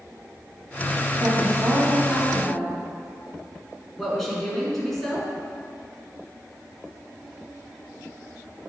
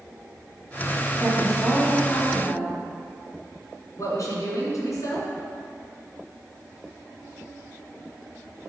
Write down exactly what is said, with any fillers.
What was she doing to be so?